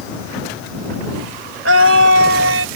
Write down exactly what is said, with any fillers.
(no speech)